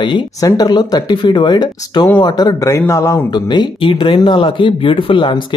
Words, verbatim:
Centre లో thirty feet wide stone water drain నాలా ఉంటుంది. ఈ డ్రైన్ నాలాకి బ్యూటిఫుల్ ల్యాండ్స్కేప్